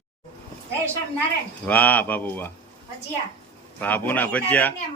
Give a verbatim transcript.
વાહ બાબુ વાહ. બાબુના ભજીયા.